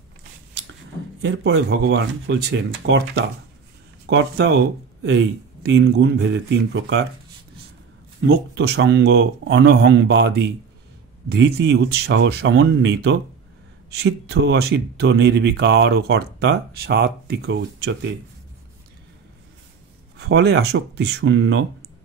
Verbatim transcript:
এরপরে ভগবান বলছেন কর্তা। কর্তাও এই তিন গুণ ভেদে তিন প্রকার। মুক্ত সঙ্গ অনহংবাদী ধৃতি উৎসাহ সমন্বিত সিদ্ধ অসিদ্ধ নির্বিকার কর্তা সাত্ত্বিক উচ্চতে। ফলে আসক্তি শূন্য,